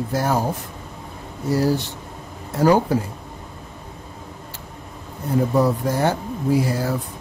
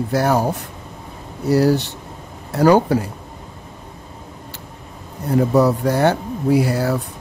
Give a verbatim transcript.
valve is an opening. And above that we have